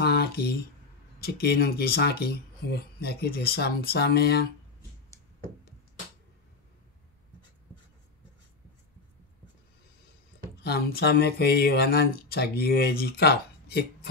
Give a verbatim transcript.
三支，一支、两支、三支，来去就三三个啊。三三个可以完咱十二月二九一。